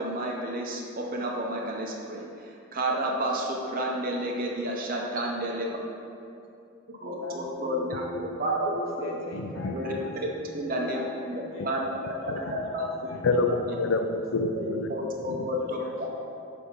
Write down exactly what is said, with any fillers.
Mic, let's open up our mic and let's pray. Karabasoprande legedia shatande leba. Father, we say thank you. We respect you in the name of Jesus. Hello, hello, hello.